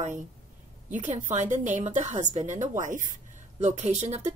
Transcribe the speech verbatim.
You can find the name of the husband and the wife, location of the